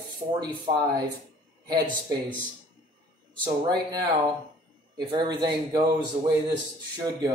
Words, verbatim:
forty-five headspace. So right now, if everything goes the way this should go,